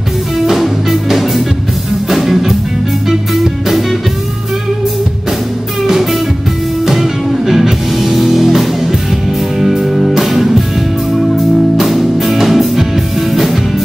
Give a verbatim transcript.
(no speech)